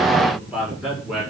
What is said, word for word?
about that web